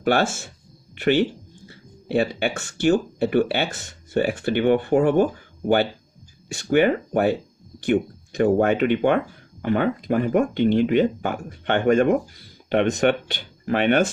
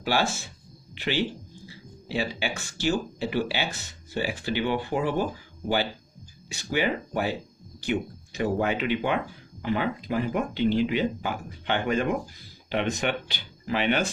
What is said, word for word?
plus three ইয়াত x cube এটো x so x to the power four হ'ব y square y cube so y to the power আমাৰ কিমান হ'ব তিনি দুই পাঁচ হৈ যাব তাৰ পিছত মাইনাস